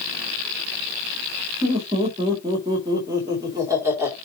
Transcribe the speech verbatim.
(no speech)